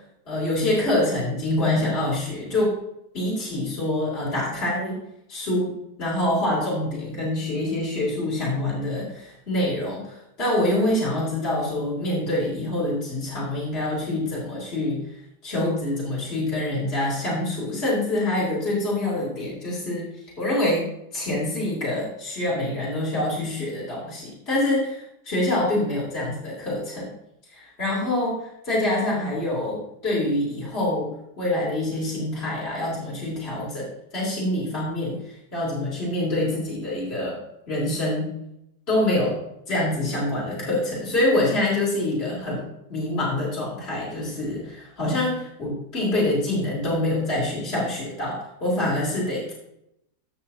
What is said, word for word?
呃，有些课程尽管想要学，就比起说呃打开书，然后画重点跟学一些学术相关的内容，但我又会想要知道说，面对以后的职场，我应该要去怎么去求职，怎么去跟人家相处，甚至还有一个最重要的点，就是我认为钱是一个需要每个人都需要去学的东西，但是学校并没有这样子的课程。然后再加上还有对于以后未来的一些心态啊，要怎么去调整，在心理方面要怎么去面对自己的一个人生，都没有这样子相关的课程，所以我现在就是一个很迷茫的状态，就是好像我必备的技能都没有在学校学到，我反而是得